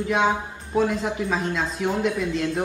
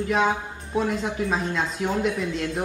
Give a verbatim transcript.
Ya pones a tu imaginación dependiendo